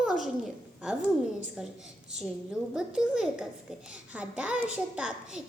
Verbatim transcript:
Може ні. А ви мені скажіть, чи любите ви казки? Гадаю, що так.